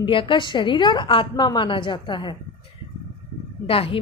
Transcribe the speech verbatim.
India का शरीर और आत्मा माना जाता है। दाहिमा